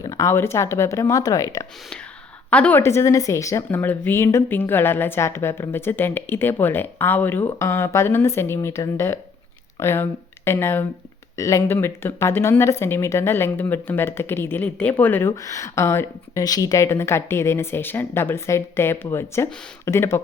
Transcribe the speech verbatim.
ആ ഒരു chart paper മാത്രമായിട്ട്. അത് ഒട്ടിച്ചതിന് ശേഷം നമ്മൾ വീണ്ടും പിങ്ക് കളറിലെ ചാർട്ട് പേപ്പറും വെച്ച് തെണ്ട് ഇതേപോലെ ആ ഒരു പതിനൊന്ന് സെൻറ്റിമീറ്ററിൻ്റെ എന്നാ ലെങ്തും വിടുത്തും പതിനൊന്നര സെൻറ്റിമീറ്ററിൻ്റെ ലെങ്തും വിടുത്തും വരത്തക്ക രീതിയിൽ ഇതേപോലൊരു ഷീറ്റായിട്ടൊന്ന് കട്ട് ചെയ്തതിന് ശേഷം ഡബിൾ സൈഡ് ടേപ്പ് വെച്ച് ഇതിൻ്റെ